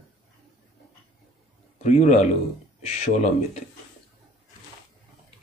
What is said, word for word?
ప్రియురాలు షూలమ్మితి.